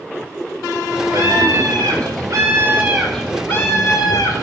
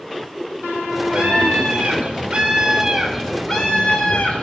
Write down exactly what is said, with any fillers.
(no speech)